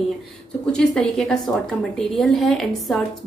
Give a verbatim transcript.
है। तो कुछ इस तरीके का सॉर्ट का मटेरियल है एंड शर्ट